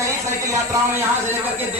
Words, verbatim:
यात्राओं में यहाँ से लेकर के